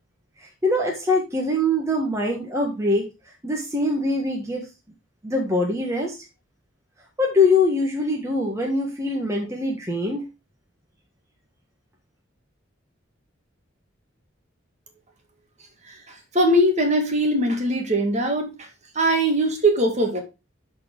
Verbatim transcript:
You know, it's like giving the mind a break the same way we give the body rest. What do you usually do when you feel mentally drained? For me, when I feel mentally drained out, I usually go for walk.